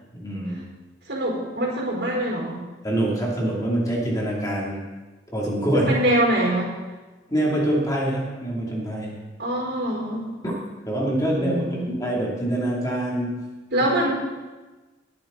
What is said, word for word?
อืมสนุกมันสนุกมากเลยเหรอสนุกครับสนุกแล้วมันใช้จินตนาการพอสมควร มันเป็นแนวไหนคะ แนวผจญภัยครับแนวผจญภัยอ๋อเหรอแต่ว่ามันก็อืแนวผจญภัยมแบบจินตนาการแล้วมัน